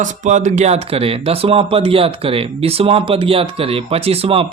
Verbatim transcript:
दस पद ज्ञात करें, दसवां पद ज्ञात करें, बीसवां पद ज्ञात करें, पच्चीसवां